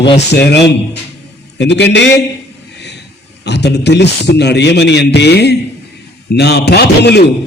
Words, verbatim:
అవసరం. ఎందుకండి? అతను తెలుసుకున్నాడు ఏమని అంటే, నా పాపములు